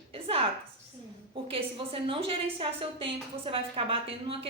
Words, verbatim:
Exato. Sim. Porque se você não gerenciar seu tempo, você vai ficar batendo numa,